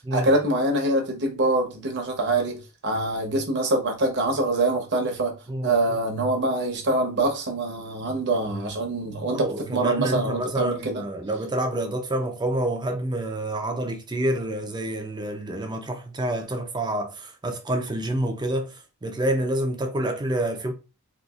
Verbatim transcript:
مم. اكلات معينه هي اللي بتديك باور، بتديك نشاط عالي. آه، الجسم مثلا محتاج عناصر غذائيه مختلفه، مم. آه، ان هو بقى يشتغل باقصى ما عنده عشان وانت اه بتتمرن وكمان مثلا انت او انت مثلا بتعمل كده. لو بتلعب رياضات فيها مقاومة وهدم عضلي كتير، زي ال- ال- لما تروح تع- ترفع أثقال في الجيم وكده، بتلاقي إن لازم تاكل أكل فيه